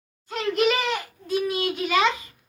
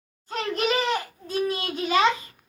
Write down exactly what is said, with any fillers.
Sevgili dinleyiciler,